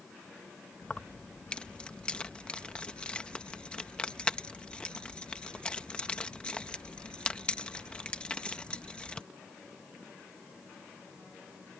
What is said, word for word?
(no speech)